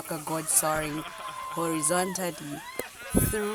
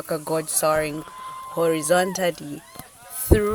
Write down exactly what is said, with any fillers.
a god soaring horizontally through